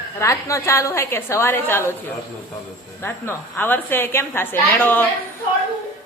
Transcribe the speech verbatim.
રાતનો ચાલુ હે કે સવારે ચાલુ થયો? રાતનો ચાલુ છે. રાતનો. આ વર્ષે કેમ થશે મેળો?